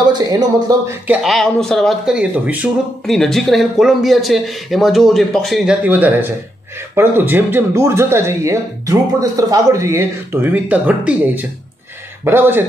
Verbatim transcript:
બરાબર છે। એનો મતલબ કે આ અનુસાર વાત કરીએ તો વિષુવવૃત્તની નજીક રહેલ કોલંબિયા છે એમાં જો જે પક્ષીની જાતિ વધારે છે, પરંતુ જેમ જેમ દૂર જતા જઈએ, ધ્રુવ પ્રદેશ તરફ આગળ જઈએ તો વિવિધતા ઘટતી જાય છે, બરાબર છે।